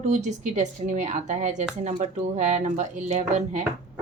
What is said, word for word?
to जिसकी destiny में आता है, जैसे नंबर टू है, नंबर इलेवन है,